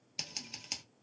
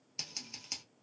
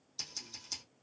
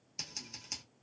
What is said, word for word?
(no speech)